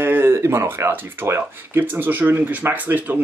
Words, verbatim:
Äh, immer noch relativ teuer. Gibt es in so schönen Geschmacksrichtungen